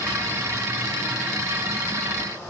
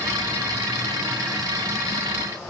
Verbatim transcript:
(no speech)